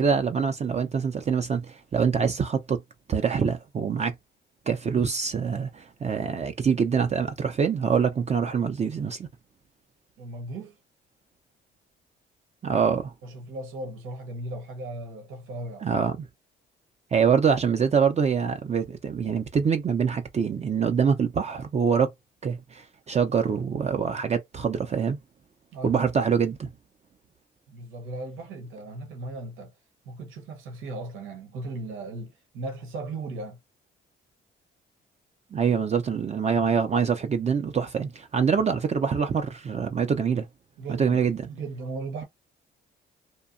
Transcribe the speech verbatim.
كده لما انا مثلا لو انت مثلا سألتني مثلا لو انت عايز تخطط رحلة ومعاك فلوس آه، آه، كتير جدا، هت- هتروح فين؟ هقول لك ممكن اروح المالديفز مثلا. المالديف. اه. بشوف لها صور بصراحة جميلة وحاجة تحفة أوي يعني. اه. هي برضه عشان ميزتها برضه هي بت- يعني بتدمج ما بين حاجتين، ان قدامك البحر ووراك شجر و- وحاجات خضرا، فاهم؟ والبحر أيوه بتاعها حلو جدا. بالظبط. لا، البحر أنت هناك المية أنت ممكن تشوف نفسك فيها أصلا يعني من كتر ال- ال- إنها تحسها بيور يعني. ايوه بالظبط، الميه ميه ميه صافيه جدا وتحفه يعني. عندنا برضه على فكره البحر الاحمر ميته جميله، ميته جميله جدا جدا. جدا والبحر